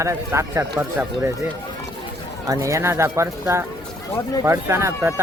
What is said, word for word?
સાક્ષાત પરચા પૂરે છે અને એના જ આ પરચા પરચાના પ્રતાપ